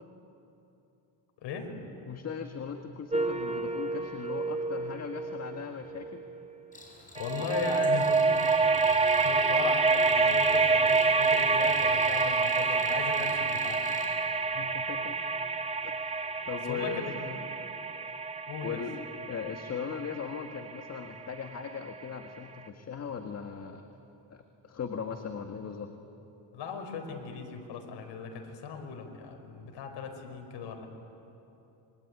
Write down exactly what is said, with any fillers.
ايه؟ مش لاقي غير شغلانة الكول سنتر في فودافون كاش، اللي هو أكتر حاجة بيحصل عليها مشاكل. والله يعني كنت بصراحة نفسي ان انا تفضل في الشركة دي يعني واشتغل مع كله، كنت عايز اكنسل معاهم. طب بس و... والله كانت. قول يا اسطى. وال آه، الشغلانة ديت عموما كانت مثلا محتاجة حاجة أو كده علشان تخشها، ولا خبرة مثلا، ولا إيه بالظبط؟ لا هو شوية انجليزي وخلاص على كده، ده كانت في سنة اولى يعني بتاع ثلاث سنين كده ولا حاجة.